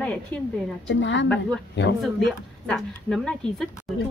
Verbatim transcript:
này thiên về là chân hạt bẩn luôn, dược liệu. Dạ, nấm này thì rất